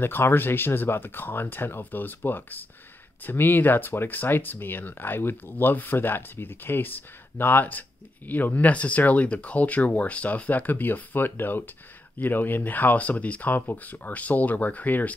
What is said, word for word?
The conversation is about the content of those books. To me, that's what excites me, and I would love for that to be the case. Not, you know, necessarily the culture war stuff. That could be a footnote, you know, in how some of these comic books are sold or where creators